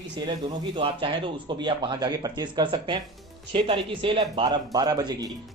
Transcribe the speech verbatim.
की सेल है दोनों की, तो आप चाहें तो उसको भी आप वहां जाके परचेज कर सकते हैं। छह तारीख की सेल है बारह बारह बजे की।